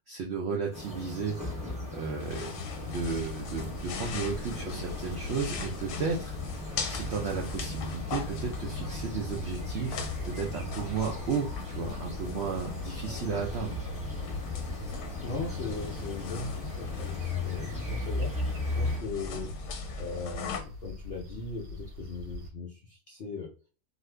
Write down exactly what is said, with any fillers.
c'est de relativiser, heu, de de de prendre du recul sur certaines choses et peut-être, si tu en as la possibilité, peut-être te fixer des objectifs, peut-être un peu moins hauts, tu vois? Un peu moins difficiles à atteindre. Non, c'est c'est bien. C'est vrai. Je pense que, heu, comme tu l'as dit, peut-être que je me je me suis fixé, heu